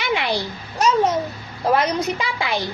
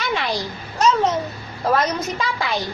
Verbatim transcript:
Nanay. Nanay. Tawagin mo si tatay.